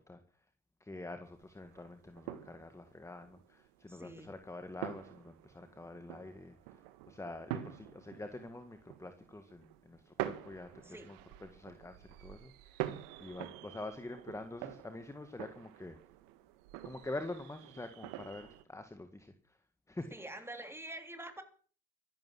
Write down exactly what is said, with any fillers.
que a nosotros eventualmente nos va a cargar la fregada, ¿no? Se nos sí. va a empezar a acabar el agua, se nos va a empezar a acabar el aire. O sea, por sí, o sea ya tenemos microplásticos en, en nuestro cuerpo, ya tenemos sí. propensos al cáncer y todo eso. Y va, o sea, va a seguir empeorando. Entonces, a mí sí me gustaría como que, como que verlo nomás, o sea, como para ver, ah, se los dije. Sí, ándale, y, y va a